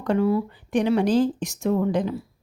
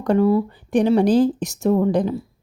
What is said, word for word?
మొక్కను తినమని ఇస్తూ ఉండెను.